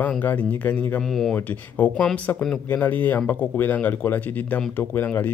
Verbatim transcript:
banga linyiga linyiga muoti okwamusa kuno kugenda liyambako okubeera nga likola kididda muto okubeera nga